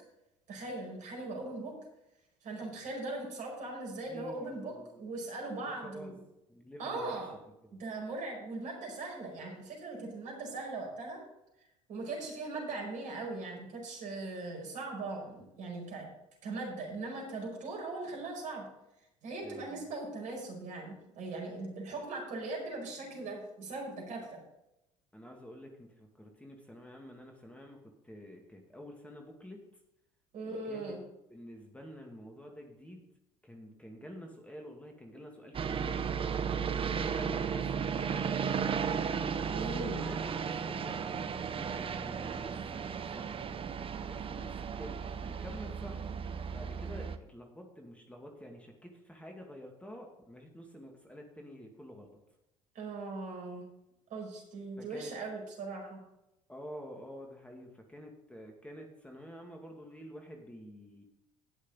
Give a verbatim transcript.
تخيل الامتحان يبقى اوبن بوك، فانت متخيل درجه صعوبته عامله ازاي اللي هو اوبن بوك واسالوا بعض. اه ده مرعب، والماده سهله. يعني الفكره اللي كانت الماده سهله وقتها وما كانش فيها ماده علميه قوي، يعني ما كانتش صعبه يعني كماده، انما كدكتور هو اللي خلاها صعبه. فهي بتبقى نسبه والتناسب يعني يعني الحكم على الكليات بيبقى بالشكل ده بسبب الدكاتره. انا عاوز اقول لك انت فكرتيني بثانويه عامه، ان انا في ثانويه عامه كنت كانت اول سنه بوكلت، وكان بالنسبه لنا الموضوع ده جديد. كان كان جالنا سؤال، والله كان جالنا سؤال كمل صح. بعد كده اتلخبطت، مش اتلخبطت يعني شكيت في حاجه غيرتها، مشيت نص المساله التاني كله غلط. اه قصدي دي وحشه فكانت قوي بصراحه. اه اه ده حقيقي. فكانت كانت ثانويه عامه برضو ليه الواحد بي